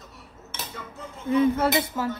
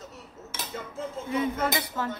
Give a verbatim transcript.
Mm, hold this one.